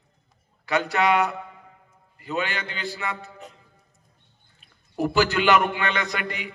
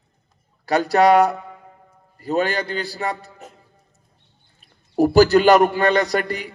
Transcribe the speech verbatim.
कालच्या हिवाळी अधिवेशनात उपजिल्हा रुग्णालयासाठी